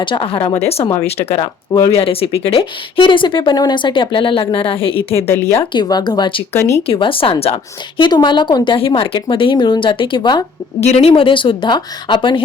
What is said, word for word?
आहारामध्ये समाविष्ट करा। वळूया रेसिपीकडे। ही रेसिपी बनवण्यासाठी आपल्याला लागणार आहे इथे दलिया किंवा गव्हाची कणी किंवा सांजा। ही तुम्हाला कोणत्याही मार्केटमध्येही मिळून जाते किंवा गिरणीमध्ये सुद्धा आपण